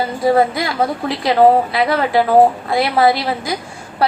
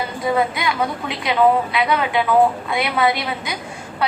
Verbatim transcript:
வந்து வந்து நம்ம வந்து குளிக்கணும், நகை வெட்டணும், அதே மாதிரி வந்து